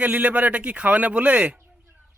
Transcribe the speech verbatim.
লিলে পারে এটা কি খাওয়া না বলে